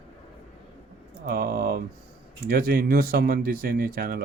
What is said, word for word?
a, यो चाहिँ news सम्बन्धी चाहिँ नि च्यानल